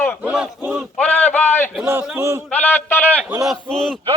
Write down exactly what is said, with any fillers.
গোলাপ ফুল, ওরে ভাই গোলাপ ফুল, তালে তালে গোলাপ ফুল।